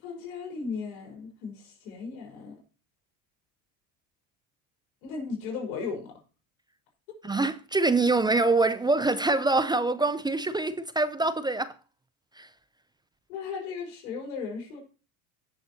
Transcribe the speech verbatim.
放家里面很显眼。那你觉得我有吗？啊，这个你有没有？我我可猜不到呀，我光凭声音猜不到的呀。那它这个使用的人数